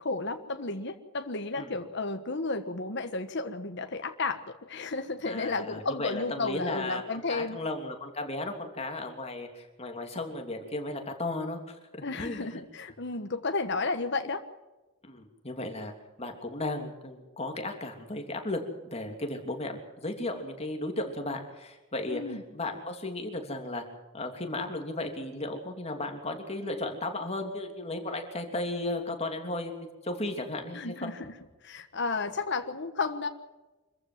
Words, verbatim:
Khổ lắm, tâm lý ấy, tâm lý là, Ừm. kiểu, ờ, cứ người của bố mẹ giới thiệu là mình đã thấy ác cảm rồi. Thế nên là cũng À, như không vậy có là nhu tâm cầu lý là, ừ, làm là quen con cá thêm. trong lồng là con cá bé, đúng không? Con cá ở ngoài ngoài ngoài sông, ngoài biển kia mới là cá to, đúng không? Ừm, cũng có thể nói là như vậy đó. Ừm, như vậy là bạn cũng đang, ừm, có cái ác cảm với cái áp lực về cái việc bố mẹ giới thiệu những cái đối tượng cho bạn. Vậy Ừm. bạn có suy nghĩ được rằng là, ờ, khi mà áp lực như vậy thì liệu có khi nào bạn có những cái lựa chọn táo bạo hơn, ví dụ như lấy một anh trai Tây, ơ, cao to đen hôi bên châu Phi chẳng hạn hay hay không? Ờ, chắc là cũng không đâu.